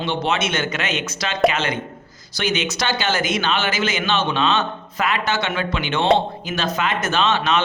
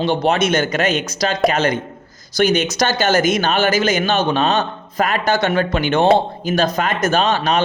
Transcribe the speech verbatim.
உங்கள் பாடியில் இருக்கிற எக்ஸ்ட்ரா கேலரி. ஸோ இந்த எக்ஸ்ட்ரா கேலரி நாளடைவில் என்ன ஆகுனா ஃபேட்டாக கன்வெர்ட் பண்ணிடும். இந்த ஃபேட்டு தான் நாள